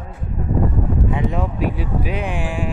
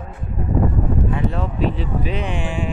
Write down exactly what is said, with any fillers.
Hello, Philippines!